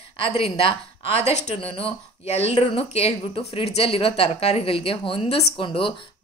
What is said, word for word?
ಆದ್ದರಿಂದ ಆದಷ್ಟೂ ಎಲ್ಲರೂ ಕೇಳಿಬಿಟ್ಟು ಫ್ರಿಡ್ಜಲ್ಲಿರೋ ತರಕಾರಿಗಳಿಗೆ ಹೊಂದಿಸ್ಕೊಂಡು